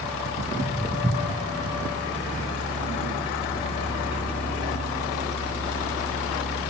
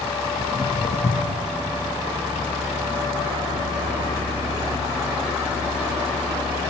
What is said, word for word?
(no speech)